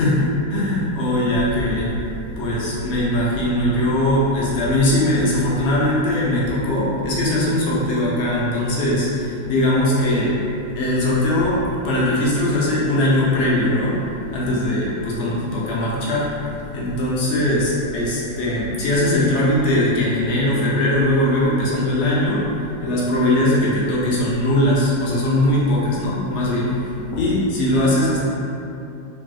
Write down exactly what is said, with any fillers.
Oh, ya, qué bien. Pues me imagino, yo, este, a mí sí me, desafortunadamente me tocó, es que se hace un sorteo acá, entonces, digamos que el sorteo para el registro se hace un año previo, ¿no? Antes de, pues cuando te toca marchar. Entonces, este, si haces el trámite de que en enero, febrero, luego, luego empezando el año, las probabilidades de que te toque son nulas, o sea, son muy pocas, ¿no? Más bien. Y si lo haces hasta